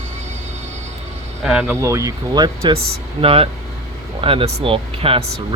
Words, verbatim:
and a little eucalyptus nut, and this little castor